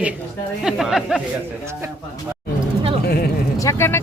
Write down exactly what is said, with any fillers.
Siya ka nag